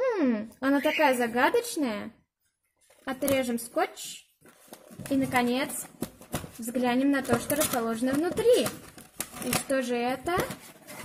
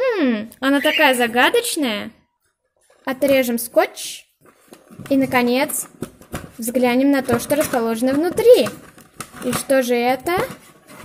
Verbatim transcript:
Хм, она такая загадочная. Отрежем скотч. И, наконец, взглянем на то, что расположено внутри. И что же это?